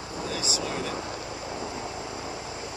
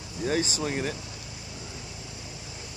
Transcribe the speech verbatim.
Yeah, he's swinging it.